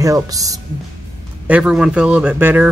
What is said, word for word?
helps everyone feel a little bit better.